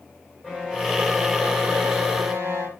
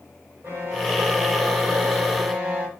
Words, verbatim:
(no speech)